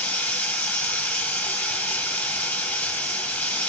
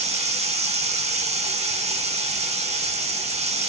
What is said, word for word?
(no speech)